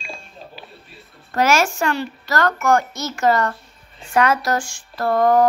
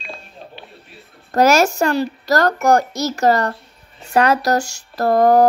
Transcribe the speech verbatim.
Pre sam toliko igrao zato što